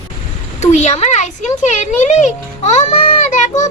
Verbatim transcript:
তুই আমার আইসক্রিম খেয়ে নিলি? ও মা দেখো